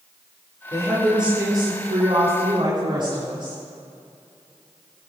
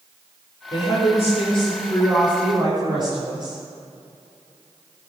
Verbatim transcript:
They have instincts of curiosity like the rest of us.